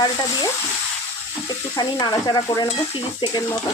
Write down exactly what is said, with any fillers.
ডালটা দিয়ে একটুখানি নাড়াচাড়া করে নেবো তিরিশ সেকেন্ড মতো।